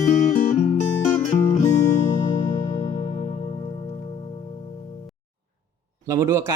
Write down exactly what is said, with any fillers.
เรามาดูอาการ